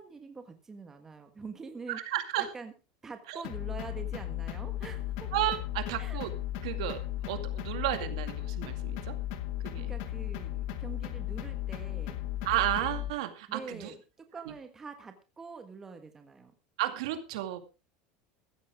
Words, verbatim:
일인 것 같지는 않아요. 변기는 약간 닫고 눌러야 되지 않나요? 아 아 닫고 그거 어떠 눌러야 된다는 게 무슨 말씀이죠? 그게. 그러니까 그 변기를 누를 때 아아. 아 그 누 네. 뚜껑을 다 닫고 눌러야 되잖아요. 아 그렇죠.